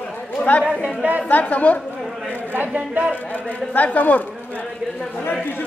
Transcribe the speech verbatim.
साहेब साहेब समोर साहेब सेंटर साहेब समोर